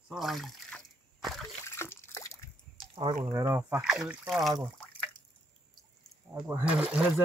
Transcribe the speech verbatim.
Só água. Água, galera, ó, fartura de só água. Água reserva.